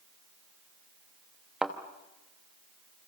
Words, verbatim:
(no speech)